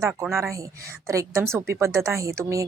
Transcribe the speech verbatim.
दाखवणार आहे. तर एकदम सोपी पद्धत आहे, तुम्ही